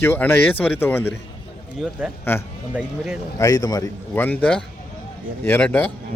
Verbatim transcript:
Q ಅಣ್ಣ ಏಸು ಮರಿ ತೊಗೊಂಡಿರಿ ಇವತ್ತು ಹಾಂ ಒಂದು ಐದು ಮರಿ ಐದು ಮರಿ ಒಂದು ಎರಡು